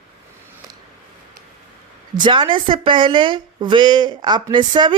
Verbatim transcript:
जाने से पहले वे अपने सभी